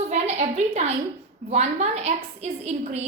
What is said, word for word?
So when every time one one x is increased,